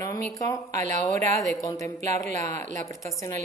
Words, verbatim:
económico a la hora de contemplar la, la prestación alimentaria.